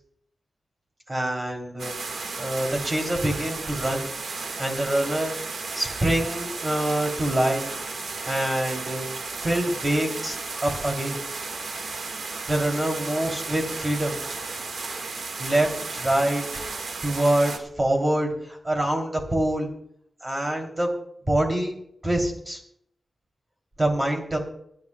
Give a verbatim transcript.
and uh, uh, the chaser begins to run, and the runner spring uh, to life, and uh, Phil wakes up again. The runner moves with freedom, left, right, toward, forward, around the pole, and the body twists, the mind tucks